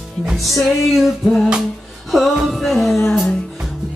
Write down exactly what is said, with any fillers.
You can say goodbye, hope that I